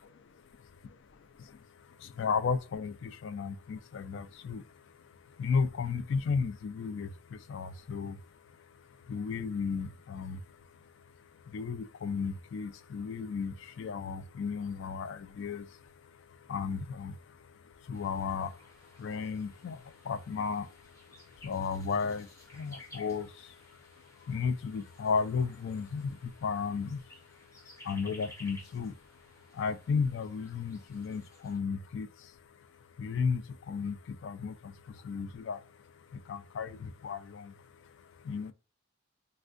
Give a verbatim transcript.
uh, about communication and things like that. So, you know, communication is the way we express ourselves, the way we um, the way we communicate, the way we share our opinions, our ideas, and um, to our friend, to our partner, to our wife, our boss, you know, to the, our loved ones and the people around us and other things. So I think that we really need to learn to communicate. We really need to communicate as much as possible so that we can carry people along. You know,